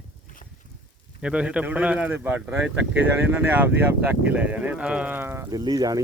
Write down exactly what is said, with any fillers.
ਇਹ ਤਾਂ ਅਸੀਂ ਟੱਪਣਾ ਬਾਰਡਰ ਹੈ, ਚੱਕੇ ਜਾਣੇ ਇਹਨਾਂ ਨੇ ਆਪਦੀ ਆਪ ਚੱਕ ਕੇ ਲੈ ਜਾਣੇ, ਦਿੱਲੀ ਜਾਣੀ।